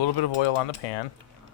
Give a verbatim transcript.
A little bit of oil on the pan.